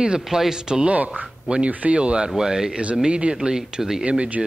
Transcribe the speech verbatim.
The place to look when you feel that way is immediately to the images